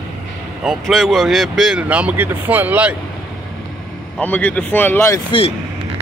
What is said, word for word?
Don't play with here business. I'm gonna get the front light. I'm gonna get the front light fit.